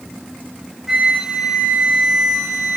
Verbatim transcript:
(no speech)